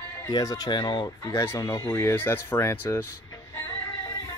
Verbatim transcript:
He has a channel. If you guys don't know who he is, that's Francis.